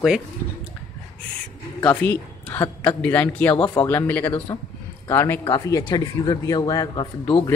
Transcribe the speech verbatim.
को एक काफ़ी हद तक डिज़ाइन किया हुआ फॉग लैम्प मिलेगा दोस्तों। कार में काफ़ी अच्छा डिफ्यूज़र दिया हुआ है, काफ़ी दो